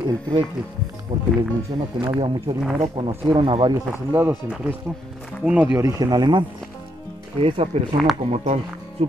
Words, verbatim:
el trueque, porque les menciono que no había mucho dinero. Conocieron a varios hacendados, entre esto uno de origen alemán, que esa persona como tal, su